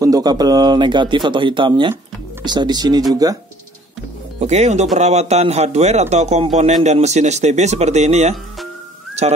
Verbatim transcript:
untuk kabel negatif atau hitamnya. Bisa di sini juga. Oke, untuk perawatan hardware atau komponen dan mesin S T B seperti ini ya.